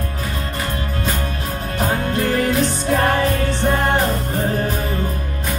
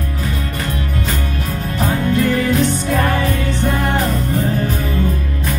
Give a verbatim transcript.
Under the skies of blue.